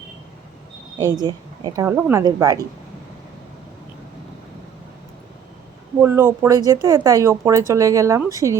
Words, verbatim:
এই যে এটা হলো ওনাদের বাড়ি। বললো ওপরে যেতে, তাই ওপরে চলে গেলাম। সিঁড়ি